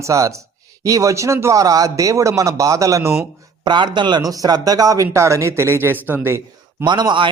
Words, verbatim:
Answers. ఈ వచనం ద్వారా దేవుడు మన బాధలను, ప్రార్థనలను శ్రద్ధగా వింటాడని తెలియజేస్తుంది. మనం